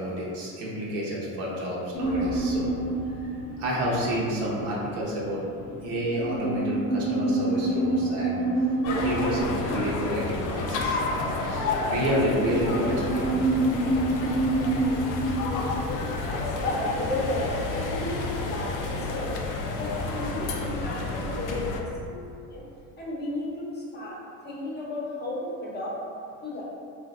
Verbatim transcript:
about its implications for jobs nowadays. So I have seen some articles about A I automated customer service roles and replacing creative writing process. Really, really interesting. And we need to start thinking about how to adopt to that.